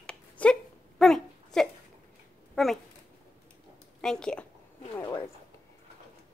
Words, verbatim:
Sit. Remy. Sit. Remy. Thank you. Oh my word.